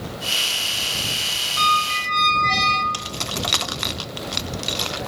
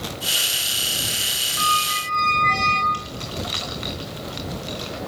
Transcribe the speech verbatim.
(no speech)